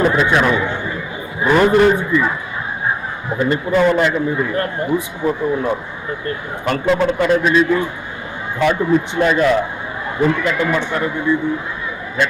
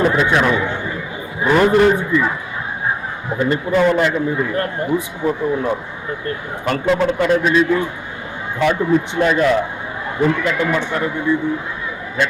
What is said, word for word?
ప్రచారం రోజు రోజుకి ఒక నిపుణలాగా మీరు దూసుకుపోతూ ఉన్నారు. కంట్లో పడతారో తెలీదు, ఘాటు మిర్చిలాగా గొంతు కట్టం పడతారో తెలీదు,